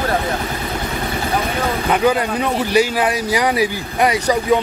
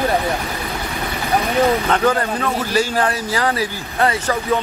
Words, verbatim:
I don't know, good lane, I am Yan, I shall be